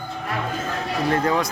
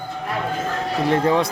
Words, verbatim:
ಇಲ್ಲಿ ದೇವಸ್ಥಾನ